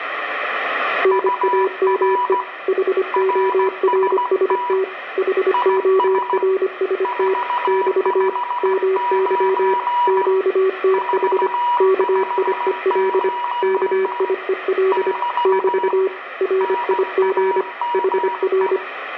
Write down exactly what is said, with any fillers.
(no speech)